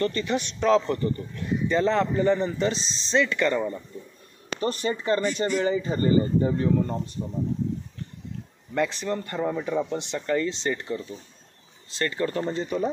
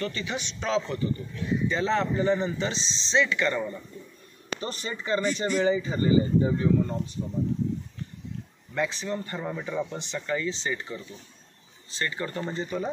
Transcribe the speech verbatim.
तो तिथं स्टॉप होतो. तो त्याला आपल्याला नंतर सेट करावा लागतो. तो सेट करण्याच्या वेळाही ठरलेल्या आहेत डब्ल्यूएमओ नॉर्म्स प्रमाणे. मॅक्सिमम थर्मामीटर आपण सकाळी सेट करतो. सेट करतो म्हणजे त्याला